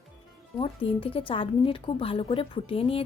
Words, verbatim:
মোট তিন থেকে চার মিনিট খুব ভালো করে ফুটিয়ে নিয়ে